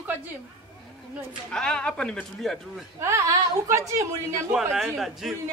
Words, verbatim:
Uko gym? Ah, hapa nimetulia tu. Ah ah, uko gym uliniambia uko gym.